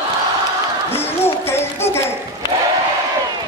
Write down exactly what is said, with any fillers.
礼物给不给？